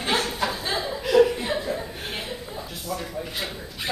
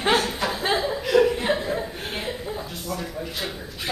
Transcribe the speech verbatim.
Just wondered why you took her.